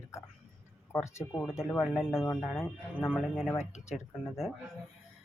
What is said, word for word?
എടുക്കാം. കുറച്ച് കൂടുതൽ വെള്ളം ഉള്ളതുകൊണ്ടാണ് നമ്മളിങ്ങനെ വറ്റിച്ചെടുക്കുന്നത്.